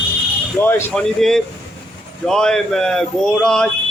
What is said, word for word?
জয় Shanidev, জয় গৌরাজ।